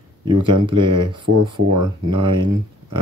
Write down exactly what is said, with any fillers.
You can play four, four, nine,